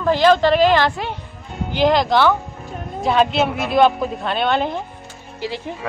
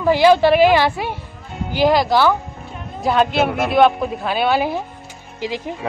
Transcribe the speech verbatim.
भैया उतर गए यहाँ से। ये है गांव जहाँ की हम वीडियो आपको दिखाने वाले हैं। ये देखिए